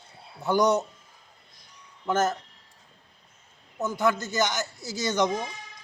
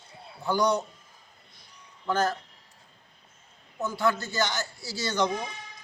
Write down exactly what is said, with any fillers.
ভালো মানে পন্থার দিকে এগিয়ে যাব।